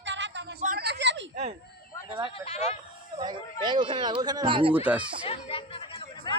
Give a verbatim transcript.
ভূত আসছে।